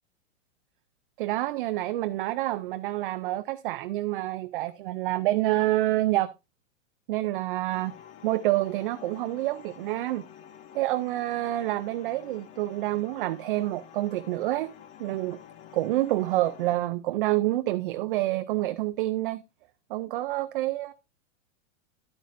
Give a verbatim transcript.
Thì đó, như hồi nãy mình nói đó, mình đang làm ở khách sạn nhưng mà hiện tại thì mình làm bên ờ, Nhật, nên là môi trường thì nó cũng không có giống Việt Nam. Thế ông ờ, làm bên đấy thì tôi cũng đang muốn làm thêm một công việc nữa ấy. Nên cũng trùng hợp là cũng đang muốn tìm hiểu về công nghệ thông tin đây. Ông có cái